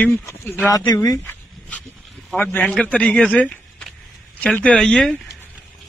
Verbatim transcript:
डराती हुई और भयंकर तरीके से चलते रहिए।